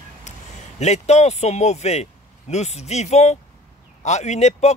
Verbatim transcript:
Les temps sont mauvais. Nous vivons à une époque